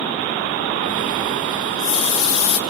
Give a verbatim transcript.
(no speech)